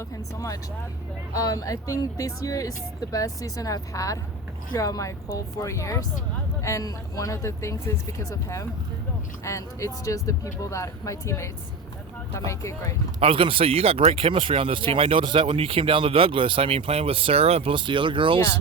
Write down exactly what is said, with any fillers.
him so much. Um, I think this year is the best season I've had throughout my whole four years, and one of the things is because of him, and it's just the people that my teammates that make it great. I was going to say, you got great chemistry on this team. Yeah. I noticed that when you came down to Douglas. I mean, playing with Sarah and plus the other girls. Yeah.